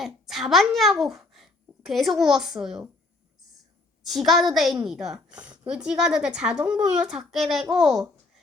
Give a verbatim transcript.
잡았냐고 계속 울었어요. 지가드대입니다. 그 지가드대 자동 보유 잡게 되고